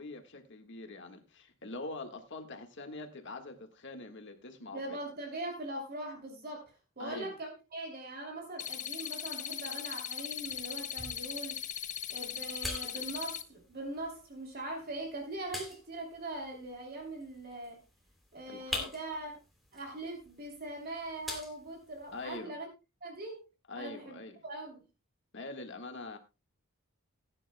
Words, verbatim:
بشكل كبير يعني. اللي هو الاطفال تحسها ان هي بتبقى عايزه تتخانق من اللي بتسمع ده وكده. بلطجية في الافراح بالظبط. واقول لك ايوه. كمان حاجة، يعني انا مثلا قديم مثلا بحب اغاني عبد الحليم اللي هو كان بيقول ب- بالنصر بالنصر مش عارفة ايه، كانت ليه اغاني كتيرة كده لايام ال آه، الح... بتاع احلف بسماها وبطر، عارف ايوه الاغاني دي؟ انا ايوه بحبها ايوه. قوي. ما هي للامانه